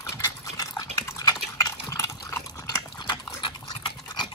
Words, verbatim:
(no speech)